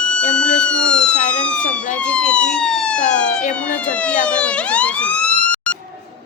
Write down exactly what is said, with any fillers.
એમ્બ્યુલન્સનું siren સંભળાય છે, તેથી એમ્બ્યુલન્સ ઝડપી આગળ વધી શકે છે.